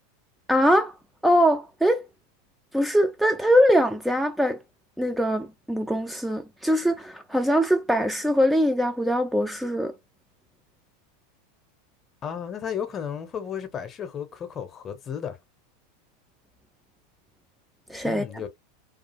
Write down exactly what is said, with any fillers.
啊，哦，诶，不是，但它有两家百那个母公司，就是好像是百事和另一家胡椒博士。啊，那它有可能会不会是百事和可口合资的？嗯，谁？有